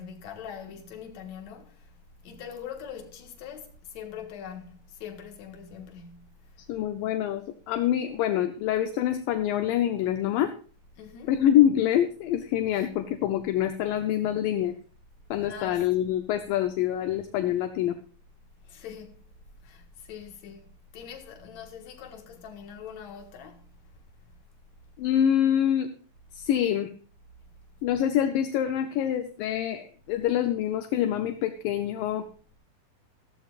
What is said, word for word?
dedicar, la he visto en italiano, y te lo juro que los chistes siempre pegan, siempre, siempre, siempre. Son muy buenos. A mí, bueno, la he visto en español y en inglés nomás, uh-huh. pero en inglés es genial porque como que no están las mismas líneas cuando ah, está el, pues traducido al español latino. Sí, sí, sí. ¿Tienes, no sé si conozcas también alguna otra? Mm, sí. No sé si has visto una que es de, es de los mismos que llama Mi Pequeño